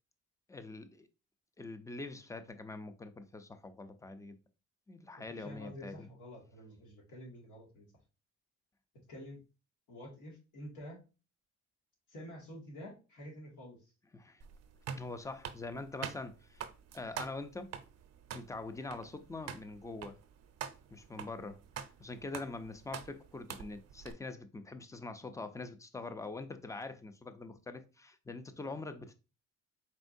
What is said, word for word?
ال الbeliefs بتاعتنا كمان ممكن يكون فيها صح وغلط عادي جدًا، الحياة مش فاهم اليومية قصدي إيه صح بتاعتنا. وغلط، أنا مش مش باتكلم مين غلط ومين صح، باتكلم what if أنت سامع صوتي ده حاجة تانية خالص. هو صح زي ما أنت مثلًا آآ أنا وأنت متعودين على صوتنا من جوّه مش من برّه، عشان كده لمّا بنسمعه بتذكر إن س في ناس بت ما بتحبش تسمع صوتها أو في ناس بتستغرب أو أنت بتبقى عارف إن صوتك ده مختلف، لإن أنت طول عمرك بت